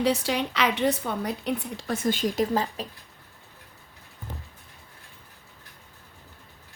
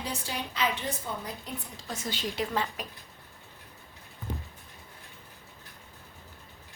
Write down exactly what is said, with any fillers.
Understand address format inside associative mapping.